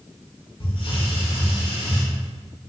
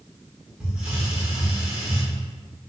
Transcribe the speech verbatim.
(no speech)